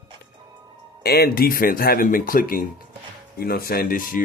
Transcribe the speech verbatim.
and defense haven't been clicking, you know what I'm saying, this year.